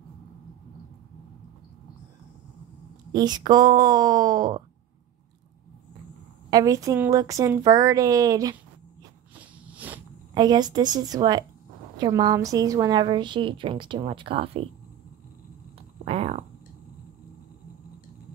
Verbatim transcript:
Let's go. Everything looks inverted. I guess this is what your mom sees whenever she drinks too much coffee. Wow.